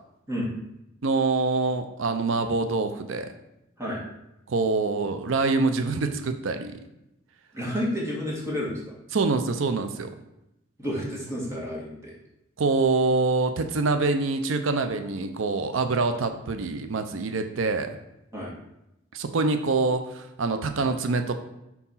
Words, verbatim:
の、あの麻婆豆腐で、はい、こうラー油も自分で作ったり。ラー油って自分で作れるんですか？そうなんですよ、そうなんですよ。どうやって作るんですか、ラー油って。こう鉄鍋に中華鍋にこう油をたっぷりまず入れて、はい、そこにこうあの鷹の爪と